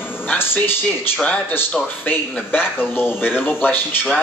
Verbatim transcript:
I see she had tried to start fading the back a little bit. It looked like she tried